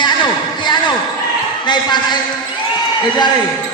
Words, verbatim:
Ano? Si ano? Naipatay. Eh, dari.